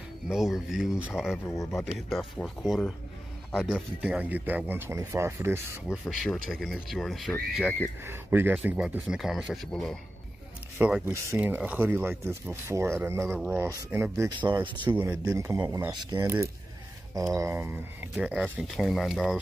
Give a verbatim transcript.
No reviews. However, we're about to hit that fourth quarter. I definitely think I can get that one twenty-five for this. We're for sure taking this Jordan shirt jacket. What do you guys think about this in the comment section below? I feel like we've seen a hoodie like this before at another Ross in a big size too, and it didn't come up when I scanned it. Um, they're asking twenty-nine dollars